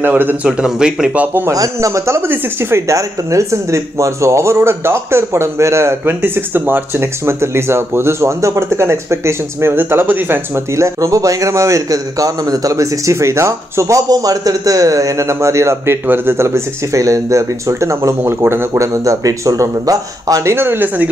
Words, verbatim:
என்ன வருதுன்னு சொல்லிட்டு நம்ம வெயிட் பண்ணி பார்ப்போம். அண்ட் நம்ம தளபதி sixty five director Nelson Dilip Kumar, so அவரோட டாக்டர் படம் வேற twenty sixth March next month release ஆக போகுது. ஸோ அந்த படத்துக்கான எக்ஸ்பெக்டேஷன்ஸுமே வந்து தளபதி ஃபேன்ஸ் மத்தியில் ரொம்ப பயங்கரமாகவே இருக்கிறதுக்கு காரணம் இந்த தளபதி சிக்ஸ்டி ஃபைவ் தான். ஸோ பார்ப்போம் அடுத்தடுத்து என்னென்ன மாதிரியான அப்டேட் வருது தளபதி சிக்ஸ்டி ஃபைவ்ல இருந்து அப்படின்னு சொல்லிட்டு நம்மளும் உங்களுக்கு உடனுக்குடன் வந்து அப்டேட் சொல்றோம். அண்ட் இன்னொரு வீடியோல சந்திக்கலாம்.